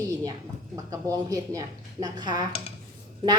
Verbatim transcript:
เนี่ยบักกระบองเพชรเนี่ยนะคะน้